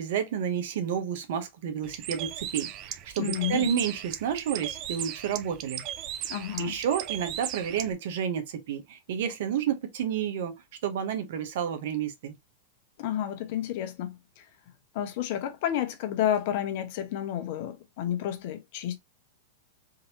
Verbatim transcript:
Обязательно нанеси новую смазку для велосипедных цепей, чтобы М. педали меньше изнашивались и лучше работали. Ага. Еще иногда проверяй натяжение цепи, и если нужно, подтяни ее, чтобы она не провисала во время езды. Ага, вот это интересно. А, слушай, а как понять, когда пора менять цепь на новую, а не просто чистить?